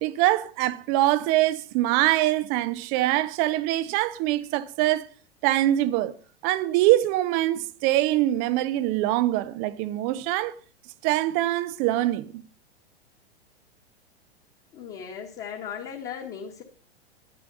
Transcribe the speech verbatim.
because applauses, smiles, and shared celebrations make success tangible. And these moments stay in memory longer, like emotion strengthens learning. Yes, and online learning